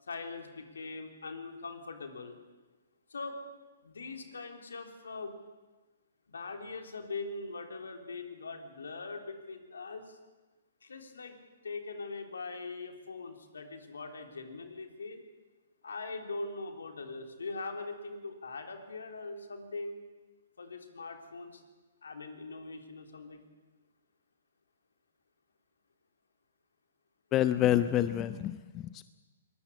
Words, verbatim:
silence became uncomfortable. So these kinds of uh, barriers have been whatever been got blurred between us, just like taken away by phones. That is what I genuinely feel. I don't know about others. Do you have anything to add up here or something for the smartphones? I mean, innovation or something? Well, well, well, well.